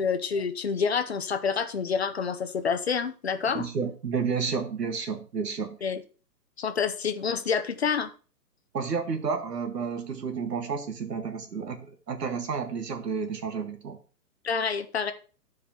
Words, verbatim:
Euh, tu, tu me diras, tu, on se rappellera, tu me diras comment ça s'est passé, hein, d'accord? Bien sûr, bien, bien sûr, bien sûr, bien sûr. Okay. Fantastique. Bon, on se dit à plus tard. On se dit à plus tard. Euh, bah, je te souhaite une bonne chance et c'était intéressant, intéressant et un plaisir d'échanger avec toi. Pareil, pareil.